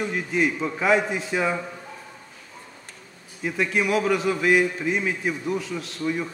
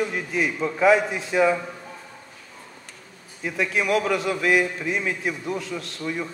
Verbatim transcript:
людей, покайтесь, и таким образом вы примете в душу свою